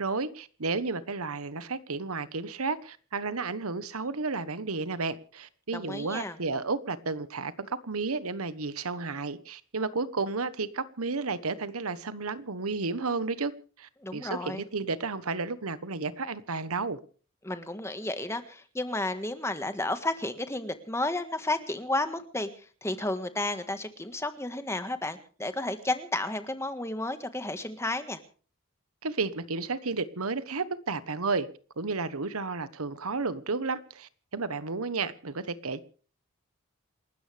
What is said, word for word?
Rối nếu như mà cái loài này nó phát triển ngoài kiểm soát hoặc là nó ảnh hưởng xấu đến cái loài bản địa nè bạn. Ví Đồng ý dụ á, nha. thì ở Úc là từng thả con cóc mía để mà diệt sâu hại, nhưng mà cuối cùng á, thì cóc mía lại trở thành cái loài xâm lấn còn nguy hiểm hơn nữa chứ. Đúng Việc xuất hiện cái rồi. thiên địch đó không phải là lúc nào cũng là giải pháp an toàn đâu. Mình cũng nghĩ vậy đó. Nhưng mà nếu mà lỡ lỡ phát hiện cái thiên địch mới đó, nó phát triển quá mức đi, thì thường người ta người ta sẽ kiểm soát như thế nào hả bạn? Để có thể tránh tạo thêm cái mối nguy mới cho cái hệ sinh thái nè. Cái việc mà kiểm soát thiên địch mới nó khá phức tạp bạn ơi, cũng như là rủi ro là thường khó lường trước lắm. Nếu mà bạn muốn á nha, mình có thể kể